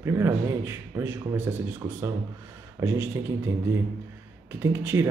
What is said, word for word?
Primeiramente, antes de começar essa discussão, a gente tem que entender que tem que tirar